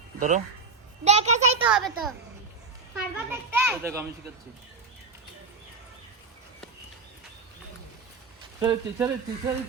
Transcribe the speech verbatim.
ধরো দেখে যাইতে হবে তো পারবা দেখতে দেখো আমি শিখাচ্ছি চল চল চল